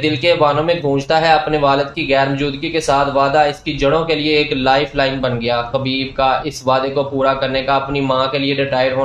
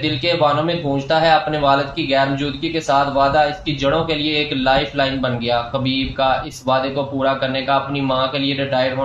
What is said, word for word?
दिल के बानों में गूंजता है अपने वालिद की गैर मौजूदगी के साथ वादा इसकी जड़ों के लिए एक लाइफ लाइन बन गया। खबीब का इस वादे को पूरा करने का अपनी माँ के लिए रिटायर